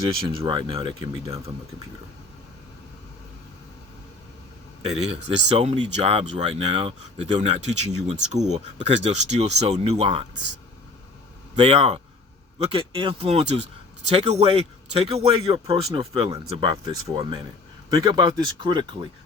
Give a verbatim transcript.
positions right now that can be done from a computer. It is. There's so many jobs right now that they're not teaching you in school because they're still so nuanced. They are. Look at influencers. Take away, take away your personal feelings about this for a minute. Think about this critically.